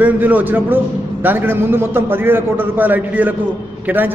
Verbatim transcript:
ఎనిమిదిలో వచ్చినప్పుడు దానికంటే ముందు మొత్తం పదివేల కోట్ల రూపాయల ఐటీడీఏలకు కేటాయించిన